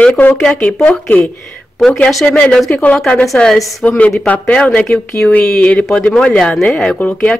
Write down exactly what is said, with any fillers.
Eu coloquei aqui, por quê? Porque achei melhor do que colocar nessas forminhas de papel, né? Que o kiwi ele pode molhar, né? Aí eu coloquei aqui.